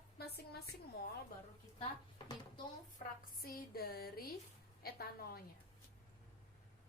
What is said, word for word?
masing-masing mol baru kita hitung fraksi dari etanolnya.